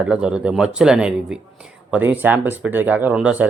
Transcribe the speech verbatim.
అట్లా జరుగుతాయి మచ్చలు అనేవి. ఇవి ఉదయం శాంపిల్స్ పెట్టేది కాక రెండోసారి